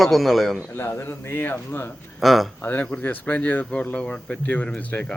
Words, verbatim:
കൊന്നുകളയുന്നു. അല്ല, അതിന് നീ അന്ന് അതിനെ കുറിച്ച് എക്സ്പ്ലെയിൻ ചെയ്തപ്പോൾ പറ്റിയ ഒരു മിസ്റ്റേക്കാണ്.